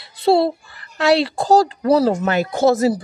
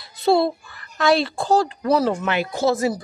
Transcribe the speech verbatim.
So I called one of my cousin